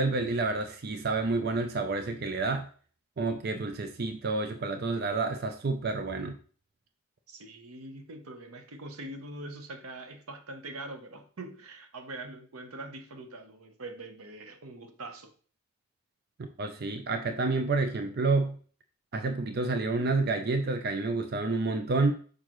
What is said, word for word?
El Beldi, la verdad, sí sabe muy bueno el sabor ese que le da. Como que dulcecito, chocolatoso, la verdad, está súper bueno. Sí, el problema es que conseguir uno de esos acá es bastante caro, pero apenas lo encuentras, disfrútalo. Es, es- es- es un gustazo. O sí, acá también, por ejemplo, hace poquito salieron unas galletas que a mí me gustaron un montón.